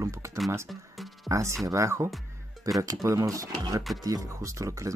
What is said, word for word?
un poquito más hacia abajo, pero aquí podemos repetir justo lo que les